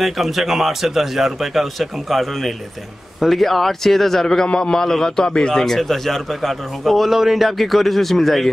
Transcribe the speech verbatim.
कम से कम आठ से दस हजार रुपए का, उससे कम का ऑर्डर नहीं लेते हैं। मतलब कि आठ से दस हजार रुपए का माल होगा तो आप बेच देंगे? आठ से दस हजार रुपए का ऑर्डर होगा। ऑल ओवर इंडिया आपकी कोरियर सर्विस मिल जाएगी?